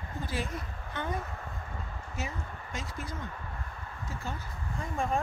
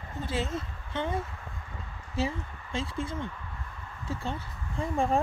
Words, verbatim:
Goddag. Hej. Ja, hvad ikke spiser mig? Det er godt. Hej, Marat.